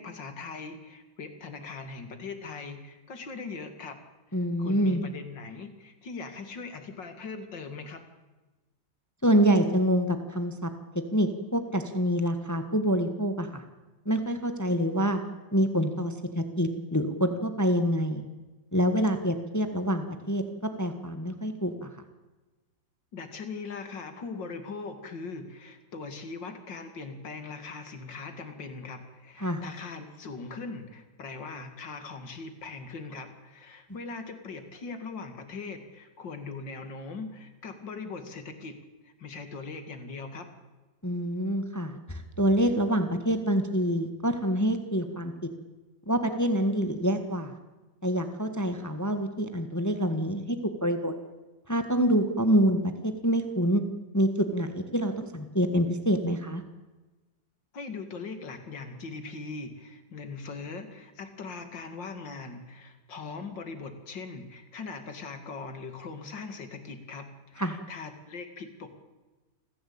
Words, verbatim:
ภาษาไทยเว็บธนาคารแห่งประเทศไทยก็ช่วยได้เยอะครับอืคุณมีประม เด็นไหนที่อยากให้ช่วยอธิบายเพิ่มเติมไหมครับส่วนใหญ่จะงงกับคำศัพท์เทคนิคพวกดัชนีราคาผู้บริโภคอะค่ะไม่ค่อยเข้าใจเลยว่ามีผลต่อเศรษฐกิจหรือคนทั่วไปยังไงแล้วเวลาเปรียบเทียบระหว่างประเทศก็แปลความไม่ค่อยถูกอะค่ะดัชนีราคาผู้บริโภคคือตัวชี้วัดการเปลี่ยนแปลงราคาสินค้าจำเป็นครับค่ะถ้าค่านี้สูงขึ้นแปลว่าค่าของชีพแพงขึ้นครับเวลาจะเปรียบเทียบระหว่างประเทศควรดูแนวโน้มกับบริบทเศรษฐกิจไม่ใช่ตัวเลขอย่างเดียวครับ อืมค่ะตัวเลขระหว่างประเทศบางทีก็ทำให้ตีความผิดว่าประเทศนั้นดีหรือแย่กว่าแต่อยากเข้าใจค่ะว่าวิธีอ่านตัวเลขเหล่านี้ให้ถูกบริบทถ้าต้องดูข้อมูลประเทศที่ไม่คุ้นมีจุดไหนที่เราต้องสังเกตเป็นพิเศษไหมคะ ให้ดูตัวเลขหลักอย่าง จี ดี พี เงินเฟ้ออัตราการว่างงานพร้อมบริบทเช่นขนาดประชากรหรือโครงสร้างเศรษฐกิจครับค่ะถ้าตัวเลขผิดปก